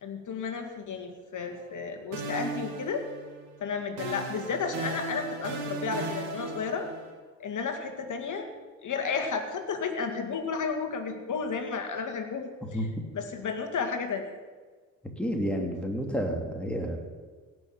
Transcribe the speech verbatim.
أن طول ما أنا في يعني في في وسط أهلي وكده، فأنا متدلعة بالذات عشان أنا أنا كنت أنا متربية على كده من وأنا صغيرة، إن أنا في حتة تانية غير أي حد، حتى إخواتي أنا بحبهم كل حاجة وهو كان بيحبهم زي ما أنا بحبهم، بس البنوتة حاجة تانية. أكيد يعني البنوتة هي